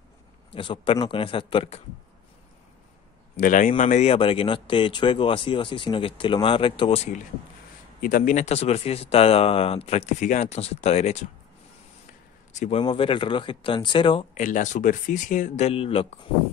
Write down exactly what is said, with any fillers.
esos pernos con esas tuercas. De la misma medida para que no esté chueco, vacío, así, sino que esté lo más recto posible. Y también esta superficie está rectificada, entonces está derecha. Si podemos ver, el reloj está en cero en la superficie del block.